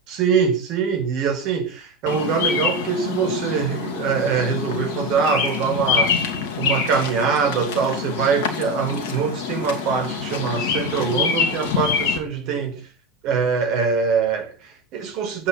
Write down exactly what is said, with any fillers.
Sim, sim, e assim, é um lugar legal porque se você é, é, resolver fazer, ah, vou dar uma, uma caminhada, tal, você vai, porque a Londres tem uma parte que chama Central London, que é a parte assim, onde tem, é, é, eles consideram